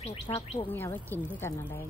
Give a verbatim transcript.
พวกพักพวกเนี้ยไว้กินด้วยกันอะไร